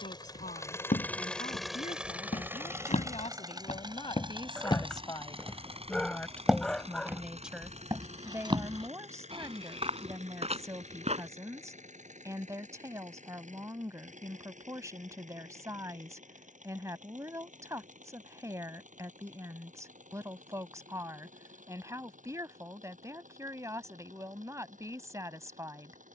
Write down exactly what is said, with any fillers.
folks are, and how fearful that your curiosity will not be satisfied, remarked Old Mother Nature. They are more slender than their silky cousins, and their tails are longer in proportion to their size, and have little tufts of hair at the ends. Little folks are, and how fearful that their curiosity will not be satisfied.